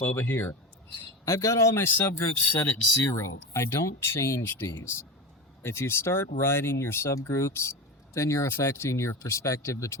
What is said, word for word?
over here. I've got all my subgroups set at zero. I don't change these. If you start writing your subgroups, then you're affecting your perspective between